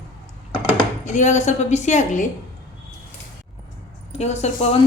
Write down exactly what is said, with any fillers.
ಇದು ಇವಾಗ ಸ್ವಲ್ಪ ಬಿಸಿ ಆಗಲಿ. ಇವಾಗ ಸ್ವಲ್ಪ ಒಂದು